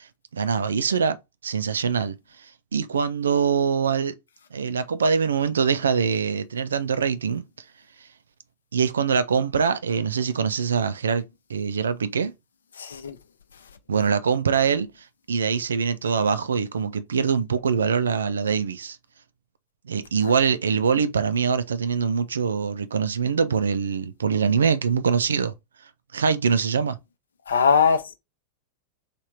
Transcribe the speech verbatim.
ganaba. Y eso era sensacional. Y cuando al- eh, la Copa Davis en un momento deja de tener tanto rating, y ahí es cuando la compra, eh, no sé si conoces a Gerard, eh, Gerard Piqué. Sí, sí. Bueno, la compra él y de ahí se viene todo abajo y es como que pierde un poco el valor la, la Davis. Eh, igual el, el vóley para mí ahora está teniendo mucho reconocimiento por el, por el anime, que es muy conocido. Haikyuu no se llama. Ah, sí.